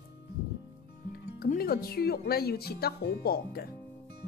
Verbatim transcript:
咁呢個豬肉咧要切得好薄嘅。